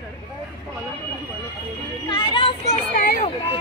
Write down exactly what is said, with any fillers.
Cara,